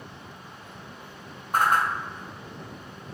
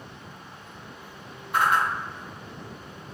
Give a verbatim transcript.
(no speech)